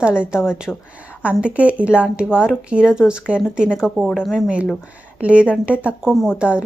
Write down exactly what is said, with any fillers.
తలెత్తవచ్చు. అందుకే ఇలాంటి వారు కీర దోసకాయను తినకపోవడమే మేలు, లేదంటే తక్కువ మోతాదులో